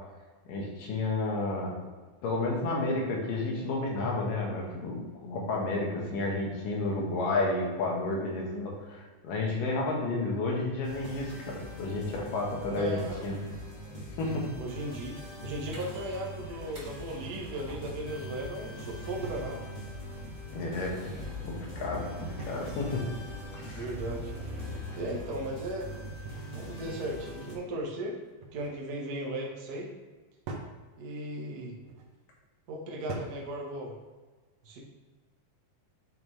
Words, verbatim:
A gente tinha, pelo menos na América aqui, a gente dominava, né? A Copa América, assim, Argentina, Uruguai, Equador, Venezuela. A gente ganhava deles. Hoje em dia nem isso, cara. A gente é fácil pela é. Argentina. Hoje em dia, hoje em dia vai ganhar da Bolívia, ali da Venezuela, é um sufoco danado. É, complicado, complicado. Verdade. É, então, mas é. Vamos fazer certinho. Vamos torcer, que ano que vem vem o Hexa aí. E vou pegar também agora, vou. Se